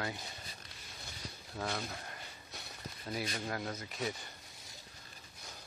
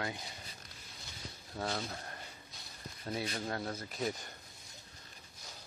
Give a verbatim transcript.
Um, and even then as a kid